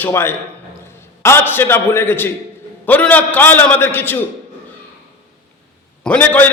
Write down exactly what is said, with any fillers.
সময়, আজ সেটা ভুলে গেছি। করুণা কাল আমাদের কিছু মনে করে